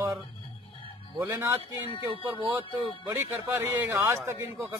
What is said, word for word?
और भोलेनाथ की इनके ऊपर बहुत बड़ी कृपा रही है। आज तक इनको